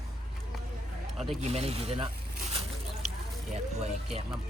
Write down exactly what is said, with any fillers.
เอาได้กี่แม่นี่ดีเลยนะแกะตัวแกะน้ำ